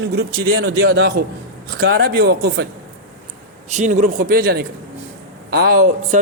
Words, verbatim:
ګروپ چې دی نو دی دا خو ښکاره بې وقوفه شین ګروپ خو پیژنې او